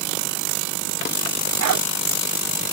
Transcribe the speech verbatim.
(no speech)